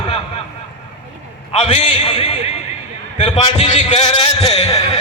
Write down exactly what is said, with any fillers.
अभी त्रिपाठी जी कह रहे थे